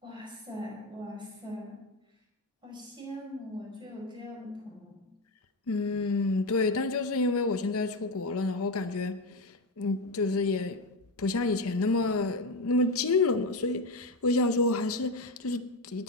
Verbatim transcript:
哇塞，哇塞，好羡慕啊，就有这样的朋友。嗯，对，但就是因为我现在出国了，然后感觉，嗯，就是也不像以前那么那么近了嘛，所以我想说，我还是就是